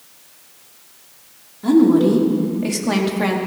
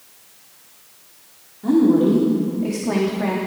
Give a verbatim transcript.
"Unwoody!" exclaimed Franz.